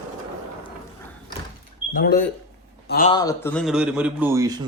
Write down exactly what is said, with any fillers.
നമ്മൾ ആ അകത്തുനിന്ന് ഇങ്ങോട്ട് വരുമ്പോൾ ഒരു ബ്ലൂയിഷ്